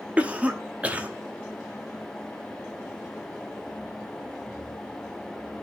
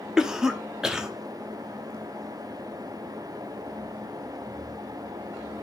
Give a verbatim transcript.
(no speech)